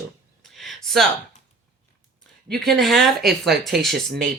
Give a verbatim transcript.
So, you can have a flirtatious neighbor